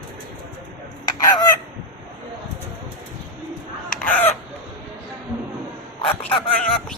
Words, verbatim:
Come on.